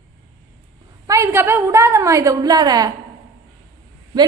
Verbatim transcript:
இதுக்கப்புறம் விடாதம்மா இதை உள்ளார.